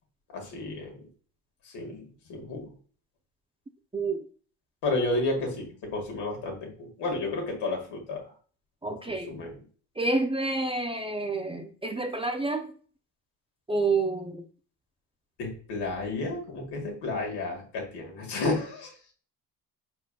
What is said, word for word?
así, en- sin, sin jugo. Mm, Pero yo diría que sí, se consume bastante en jugo. Bueno, yo creo que todas las frutas ok. consumen. ¿Es de, es de playa o ¿De playa? ¿Cómo que es de playa, Katiana?